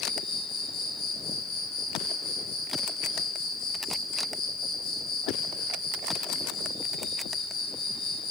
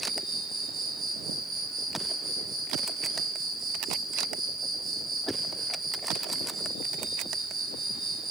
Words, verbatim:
(no speech)